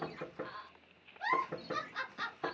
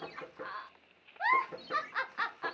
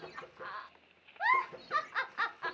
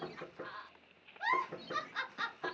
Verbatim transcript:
(no speech)